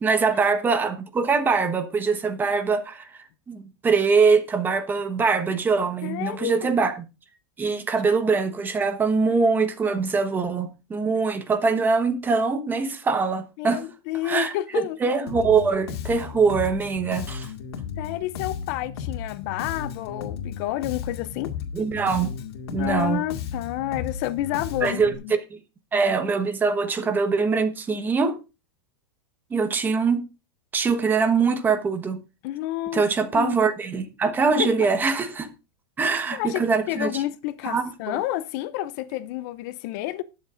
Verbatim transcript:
Mas a barba, a- qualquer barba, podia ser barba preta, barba, barba de homem, não podia ter barba. E cabelo branco, eu chorava muito com meu bisavô, muito. Papai Noel, então, nem se fala. Meu Deus! Terror, terror, amiga. Sério, e seu pai tinha barba ou bigode, alguma coisa assim? Não, Ah, não. tá. Era o seu bisavô. Mas eu, é, o meu bisavô tinha o cabelo bem branquinho e eu tinha um tio que ele era muito barbudo. Então eu tinha Nossa. pavor dele. Até hoje ele é. Você E acha quando que eu era teve pequena, eu alguma tinha explicação, pavor. assim, pra você ter desenvolvido esse medo?